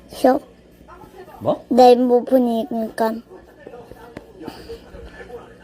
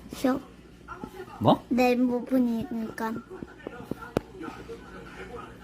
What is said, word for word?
쇼. 뭐? 내일 못 보니까.